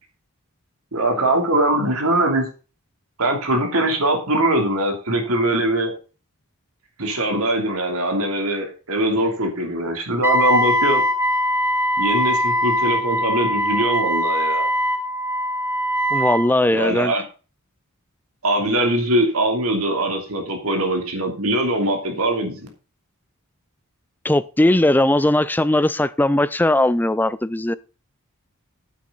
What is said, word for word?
Ya kanka ben düşünüyorum biz ben çocukken hiç rahat durmuyordum ya. Sürekli böyle bir dışarıdaydım yani. Annem eve, eve zor sokuyordu beni. Şimdi daha ben bakıyorum yeni nesil bu telefon tablet üzülüyorum vallahi ya. Vallahi ya Yani ben a- abiler bizi almıyordu arasında top oynamak için. Biliyor musun o muhabbet var mıydı sizin? top değil de Ramazan akşamları saklambaça almıyorlardı bizi.